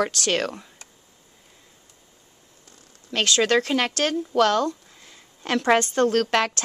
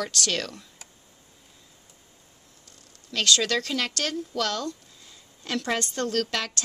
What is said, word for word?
port two. Make sure they're connected well and press the loopback tab.